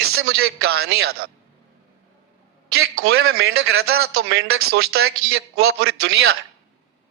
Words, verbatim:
इससे मुझे एक कहानी याद आती कि कुएं में मेंढक रहता है ना, तो मेंढक सोचता है कि ये कुआं पूरी दुनिया है,